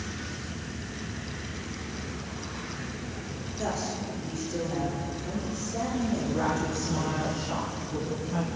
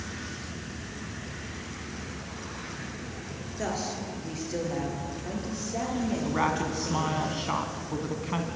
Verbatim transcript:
Thus, we still have twenty-seven minutes. Ratchet Smile shot with a kind